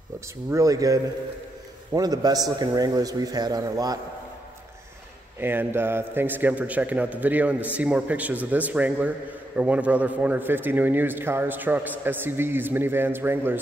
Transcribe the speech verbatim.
Looks really good. One of the best looking Wranglers we've had on our lot. And uh, thanks again for checking out the video, and to see more pictures of this Wrangler or one of our other four hundred fifty new and used cars, trucks, S U Vs, minivans, Wranglers,